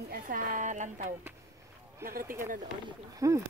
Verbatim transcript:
Sa Lantaw. Nakarating ka na doon? Hmm.